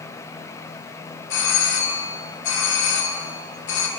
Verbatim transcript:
(no speech)